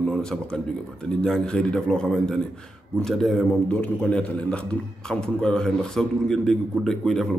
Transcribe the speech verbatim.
noonu sa bakkan jóge fa te nit ñaa ngi xëy di def loo xamante ni buñ ca deewee moom dootuñu ko nettale ndax du xam fu ñu koy waxee ndax sa dur ngeen dégg ku kuy def la